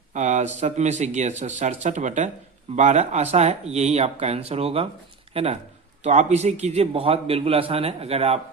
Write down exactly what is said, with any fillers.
सत में से गया सड़सठ बटे बारह, आशा है यही आपका आंसर होगा, है ना। तो आप इसे कीजिए, बहुत बिल्कुल आसान है। अगर आप